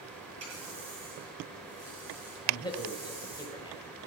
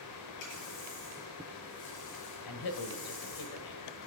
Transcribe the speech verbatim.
And hit it with it.